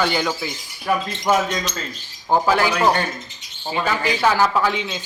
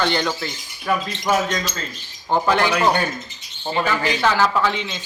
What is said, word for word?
Yellow face. Yan, Bisbal Yellow face. Opaline po. Kitang kita, napakalinis.